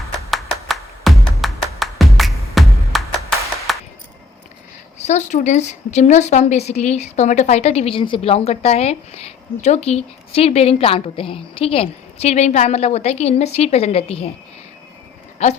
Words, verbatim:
So students, gymnosperm basically Spermatophyta division से belong करता है, जो कि सीड बेरिंग प्लांट होते हैं। ठीक है, सीड बेरिंग प्लांट मतलब होता है कि इनमें सीड प्रेजेंट रहती है। अब